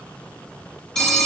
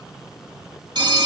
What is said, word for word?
(no speech)